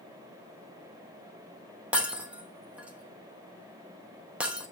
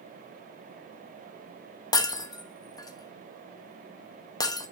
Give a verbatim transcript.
(no speech)